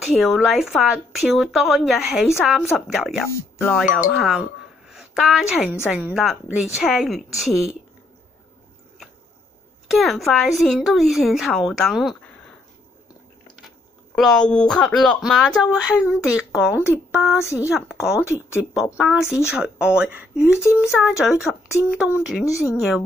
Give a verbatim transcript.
條例發票當日起三十日內有效，單程乘搭列車如次。京仁快線、東鐵線頭等羅湖及落馬洲輕鐵、港鐵巴士及港鐵接駁巴士除外，與尖沙咀及尖東轉線嘅